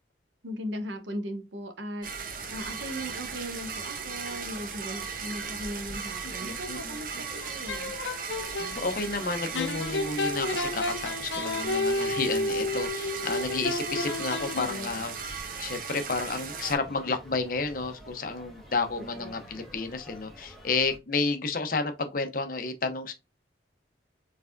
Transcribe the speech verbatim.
Magandang hapon din po at, ah, ako naman okey naman po ako, medyo relax naman po ngayong hapon. Ikaw ba kamusta po ikaw? Okey naman, nagmumuni-muni na kasi kakatapos ko lang ng mga tanghalian, eh, ito, ah, nag-iisip-isip nga ako parang, ah, siyempre parang ang sarap maglakbay ngayon 'no, kung saang dako man ng, ah, Pilipinas, eh, 'no. Eh, may gusto ko sanang pagkuwentuhan o itanong